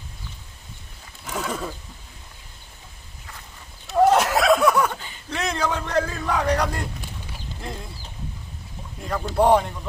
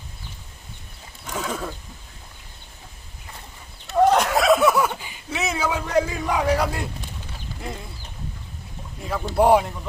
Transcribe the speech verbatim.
ลื่นครับเพื่อนๆลื่นมากเลยครับนี่นี่นี่ครับคุณพ่อนี่คุณ